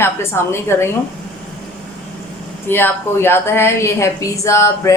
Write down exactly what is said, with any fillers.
आपके सामने कर रही हूँ। ये आपको याद है, ये है पिज़्ज़ा ब्रेड